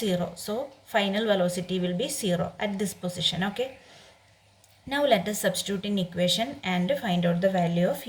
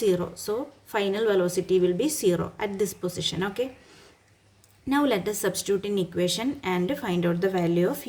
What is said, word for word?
zero. So final velocity will be zero at this position. Okay. Now let us substitute in equation and find out the value of